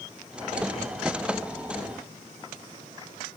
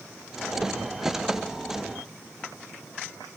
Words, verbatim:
(no speech)